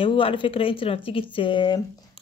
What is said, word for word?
هو على فكرة انت لما بتيجي